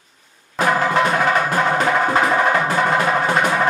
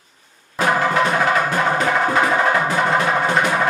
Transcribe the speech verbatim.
(no speech)